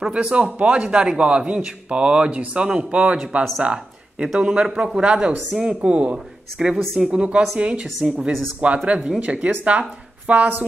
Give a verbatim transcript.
Professor, pode dar igual a vinte? Pode, só não pode passar. Então o número procurado é o cinco. Escrevo cinco no quociente, cinco vezes quatro é vinte, aqui está. Faço